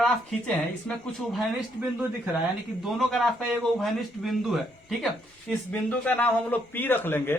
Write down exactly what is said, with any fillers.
Graph खींचे हैं इसमें कुछ उभयनिष्ठ बिंदु दिख रहा है, यानी कि दोनों ग्राफ का एक उभयनिष्ठ बिंदु है। ठीक है, इस बिंदु का नाम हम लोग पी रख लेंगे।